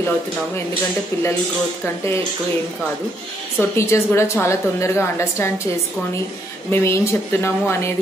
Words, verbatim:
Feel అవుతున్నాము, ఎందుకంటే పిల్లల గ్రోత్ కంటే ఎక్కువ ఏం కాదు. సో టీచర్స్ కూడా చాలా తొందరగా అండర్స్టాండ్ చేసుకొని మేము ఏం చెప్తున్నాము అనేది